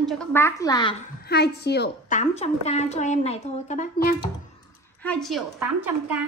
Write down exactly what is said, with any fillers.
Cho các bác là hai triệu tám trăm k cho em này thôi các bác nha. hai triệu tám trăm k.